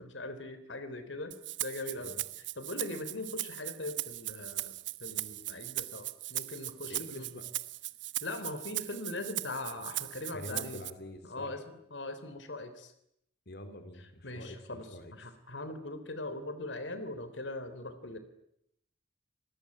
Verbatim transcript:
مش عارف إيه، حاجة زي كده، ده جميل أوي. طب باقول لك إيه، ما تيجي نخش حاجة طيب في ال في العيد ده سوا، ممكن نخش انجلش فيلم. بقى. لأ ما هو في فيلم نازل بتاع أحمد كريم عبد كريم عبد العزيز. العزيز آه صح. اسمه آه اسمه مشروع إكس. يلا بينا مشروع ماشي اكس، مشروع خلاص، ه- اكس. هعمل جروب كده وأقول برضه العيال، ولو كده نروح كلنا.